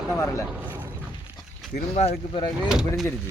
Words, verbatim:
வரல. திரும்ப அதுக்கு பிறகு விடிஞ்சிருச்சு.